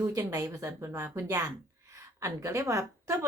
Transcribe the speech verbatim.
อยู่จังไดว่าซั่นเพิ่นว่าเพิ่นย่านอันก็เลยว่าถ้า